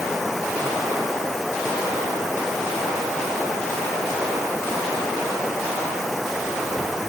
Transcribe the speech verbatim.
(no speech)